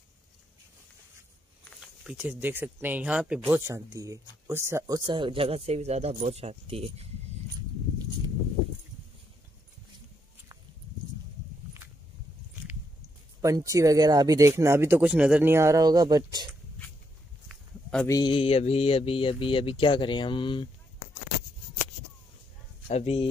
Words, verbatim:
पीछे देख सकते हैं, यहाँ पे बहुत शांति है, उस उस जगह से भी ज़्यादा बहुत शांति है। पंछी वगैरह अभी देखना, अभी तो कुछ नज़र नहीं आ रहा होगा, बट अभी अभी अभी अभी अभी क्या करें हम अभी